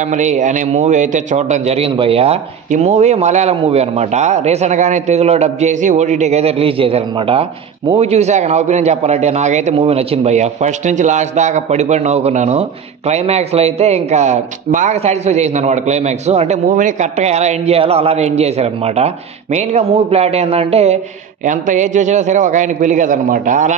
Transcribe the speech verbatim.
Family అనే movie అయితే చూడడం జరిగింది భయ్య. ఈ మూవీ మలయాళం మూవీ అనమాట. రీసెంట్గానే తెలుగులో డబ్ చేసి ఓటీటీకి అయితే రిలీజ్ చేశారనమాట. మూవీ చూసాక నా ఒపీనియన్ చెప్పాలంటే నాకైతే మూవీ నచ్చింది భయ్య. ఫస్ట్ నుంచి లాస్ట్ దాకా పడిపడి నవ్వుకున్నాను. క్లైమాక్స్లో అయితే ఇంకా బాగా సాటిస్ఫై చేసింది అనమాట క్లైమాక్స్. అంటే మూవీని కరెక్ట్గా ఎలా ఎండ్ చేయాలో అలానే ఎండ్ చేశారనమాట. మెయిన్గా మూవీ ప్లాట్ ఏంటంటే ఎంత ఏజ్ వచ్చినా సరే ఒక ఆయన పెళ్లి కదనమాట. అలా